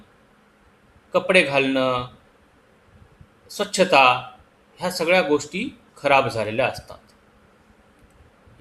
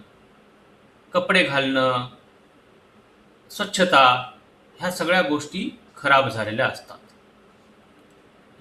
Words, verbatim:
कपडे घालणं, स्वच्छता ह्या सगळ्या गोष्टी खराब झालेल्या असतात.